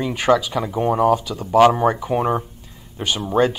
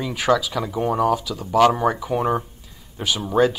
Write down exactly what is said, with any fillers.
Green tracks kind of going off to the bottom right corner. There's some red